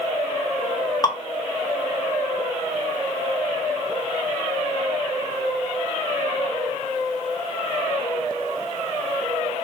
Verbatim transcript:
(no speech)